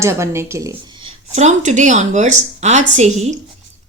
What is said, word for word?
राजा बनने के लिए। फ्रॉम टुडे ऑनवर्ड्स, आज से ही